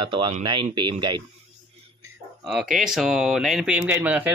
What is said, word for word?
ato ang nine p m guide. Okay, so nine p m guide mga